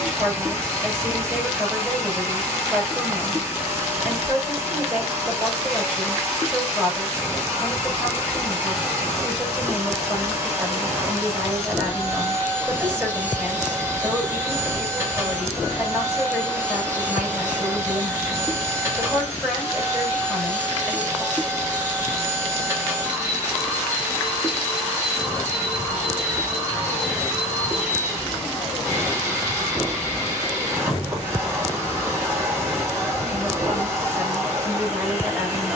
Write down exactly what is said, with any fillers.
Pardon, as soon as they recovered their liberty, fled from Rome; and protesting against the false elections, killed Robert, one of the Count of Geneva, who took the name of Clement the Seventh, and resided at Avignon. But this circumstance, though even for his fertility, had not so great an effect as might naturally be imagined. The court of France appeared common, it was called the name of Clement the Seventh, and resided at Avignon.